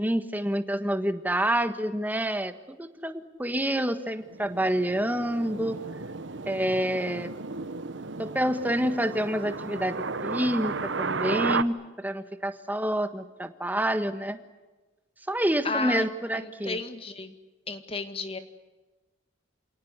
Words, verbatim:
Sim, sem muitas novidades, né, tudo tranquilo, sempre trabalhando. Eh, tô pensando em fazer umas atividade física também, pra não ficar só no trabalho, né. Só isso Ah, mesmo por aqui. entendi, entendi.